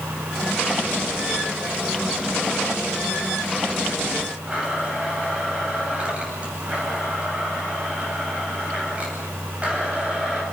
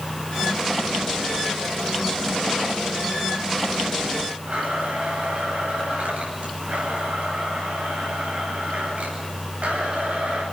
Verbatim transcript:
(no speech)